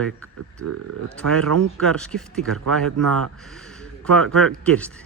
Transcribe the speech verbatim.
Tvær rangar skiptingar, hvað hérna, hvað, hvað gerist?